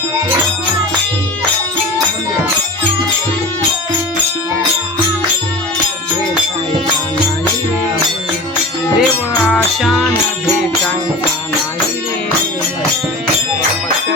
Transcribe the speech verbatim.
देव आशा न भेटायचा नाही रे.